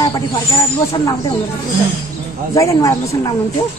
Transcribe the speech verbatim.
पट्टि फर्केर लोसन लाउँदै हुनुहुन्थ्यो जहिले नुहाएर लोसन लाउनुहुन्थ्यो